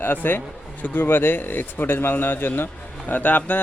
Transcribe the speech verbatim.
আছে শুক্রবারে এক্সপোর্টের মাল নেওয়ার জন্য। তা আপনারা